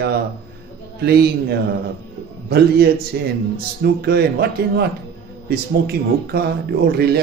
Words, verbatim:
uh, playing uh, billiards and snooker and what and what. They're smoking hookah, they all relax.